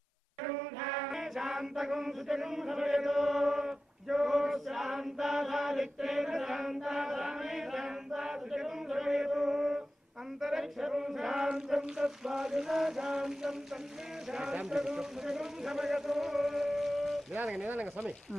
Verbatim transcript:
शांतकं सुतकं समयतो जो शांताधारित्रेण शांताधामे शांता सुतकं समयतो अंतरिक्षं शांतं तद्वादिना शांतं तन्मे शांतकं सुतकं समयतो निदानंगा निदानंगा स्वामी